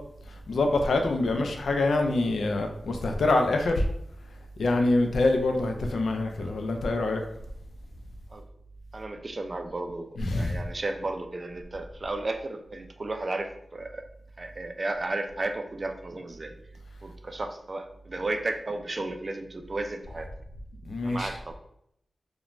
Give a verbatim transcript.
مظبط حياته وما بيعملش حاجه يعني مستهتره على الاخر، يعني متهيألي برضه هيتفق معانا كده، ولا انت ايه رايك؟ انا متفق معاك برضو، يعني شايف برضو كده ان انت في الاول والاخر انت كل واحد عارف آه، عارف حياته المفروض يعرف ينظمها ازاي، المفروض كشخص سواء بهوايتك او بشغلك لازم توازن في حياتك. انا معاك ماشي. طبعا.